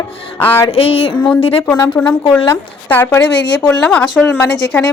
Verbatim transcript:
আর এই মন্দিরে প্রণাম প্রণাম করলাম, তারপরে বেরিয়ে পড়লাম আসল মানে যেখানে